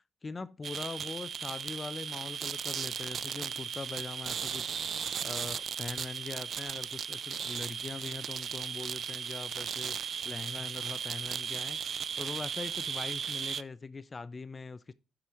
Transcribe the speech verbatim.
कि ना पूरा वो शादी वाले माहौल कलर कर लेते हैं, जैसे कि हम कुर्ता पैजामा ऐसा कुछ अ, पहन वहन के आते हैं। अगर कुछ ऐसे लड़कियां भी हैं तो उनको हम बोल देते हैं कि आप ऐसे लहंगा वहंगा थोड़ा पहन वहन के आए, और वो वैसा ही कुछ वाइब्स मिलेगा जैसे कि शादी में उसकी